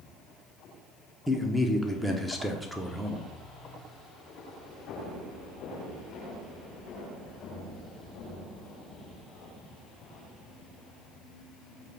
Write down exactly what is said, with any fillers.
He immediately bent his steps toward home.